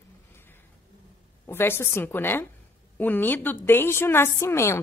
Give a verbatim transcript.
O verso cinco, né? Unido desde o nascimento.